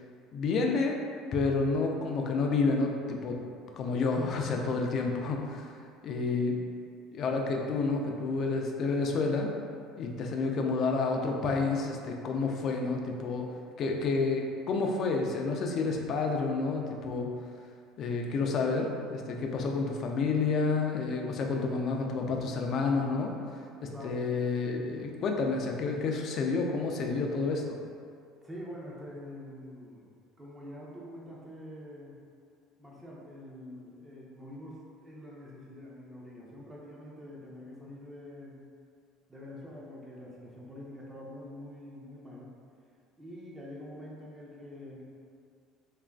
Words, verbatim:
Viene, pero no, como que no vive, ¿no? Tipo, como yo, o sea, todo el tiempo. Y, y ahora que tú, ¿no? Que tú eres de Venezuela y te has tenido que mudar a otro país, este, ¿cómo fue, no? Tipo, que, que, ¿cómo fue? O sea, no sé si eres padre o no, tipo, eh, quiero saber, este, qué pasó con tu familia, eh, o sea, con tu mamá, con tu papá, tus hermanos, ¿no? Este, cuéntame, o sea, ¿qué, qué sucedió? ¿Cómo se dio todo esto? Sí, bueno, este, el- como ya tú comentaste, Marcial, el, eh, nos vimos en la necesidad, en la obligación prácticamente de tener que salir de, de Venezuela porque la situación política estaba muy, muy, muy mal. Y ya llegó un momento en el que